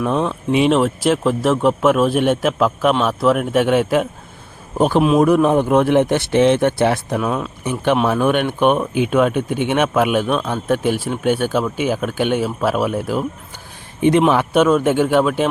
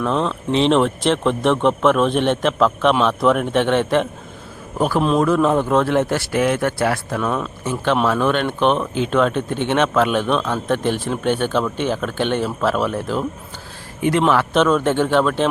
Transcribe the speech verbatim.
నేను వచ్చే కొద్ది గొప్ప రోజులైతే పక్కా మా అత్తవారింటి దగ్గర అయితే ఒక మూడు నాలుగు రోజులైతే స్టే అయితే చేస్తాను. ఇంకా మనూరు అనుకో ఇటు అటు తిరిగినా పర్లేదు, అంత తెలిసిన ప్లేసే కాబట్టి ఎక్కడికి వెళ్ళి ఏం పర్వాలేదు. ఇది మా అత్త ఊరి దగ్గర కాబట్టి